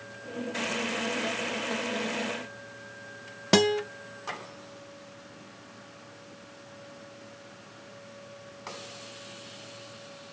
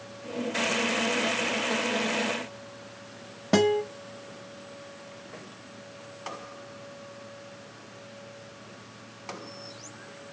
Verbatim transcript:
(no speech)